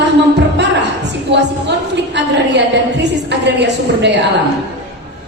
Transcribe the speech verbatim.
memperparah situasi konflik agraria dan krisis agraria sumber daya alam.